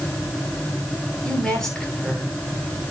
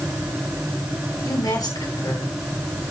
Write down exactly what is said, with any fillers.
You massacred her.